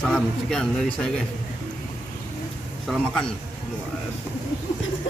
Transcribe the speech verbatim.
Salam, sekian dari saya guys. Salam makan.